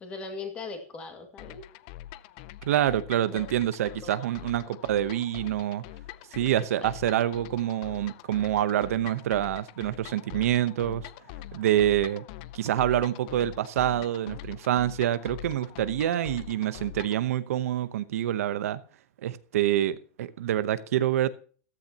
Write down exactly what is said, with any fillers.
pues, el ambiente adecuado, ¿sabes? Claro, claro, te entiendo. O sea, quizás un- una copa de vino, sí, hacer, hacer algo como, como hablar de nuestras, de nuestros sentimientos, de quizás hablar un poco del pasado, de nuestra infancia. Creo que me gustaría y, y me sentiría muy cómodo contigo, la verdad. Este, eh, de verdad quiero ver.